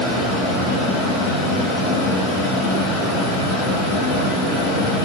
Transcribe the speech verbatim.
(no speech)